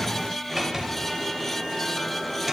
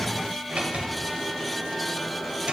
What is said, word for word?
(no speech)